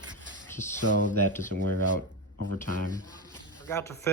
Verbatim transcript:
just so that doesn't wear out over time. Forgot to fit